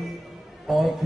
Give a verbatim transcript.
और